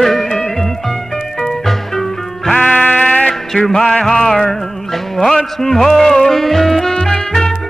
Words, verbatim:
Back to my arms once more.